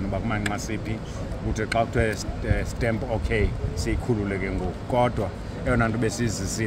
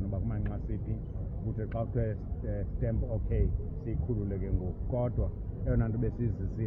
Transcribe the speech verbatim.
Bakumani ngasiphi ukuthi xa kuthiwe stamp okay siyikhulule ke ngoku kodwa eyona nto besizisile